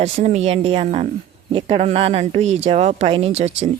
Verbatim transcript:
దర్శనం ఇవ్వండి అన్నాను. ఎక్కడున్నానంటూ ఈ జవాబు పైనుంచి వచ్చింది.